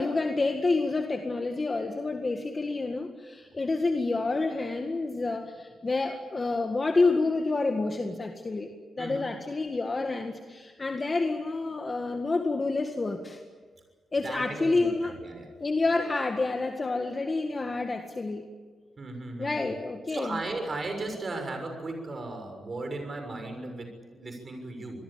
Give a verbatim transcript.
You can take the use of technology also, but basically, you know, it is in your hands uh, where uh, what you do with your emotions actually. That is Mm-hmm. actually in your hands, and there, you know, uh, no to do list works. It's That actually, you know, yeah, yeah. in your heart. Yeah, that's already in your heart actually. Mm-hmm. Right? So Okay. I I just uh, have a quick uh, word in my mind with listening to you.